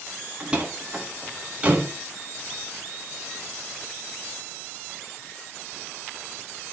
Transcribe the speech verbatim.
(no speech)